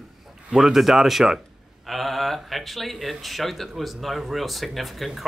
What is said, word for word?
What did the data show? Uh, actually, it showed that there was no real significant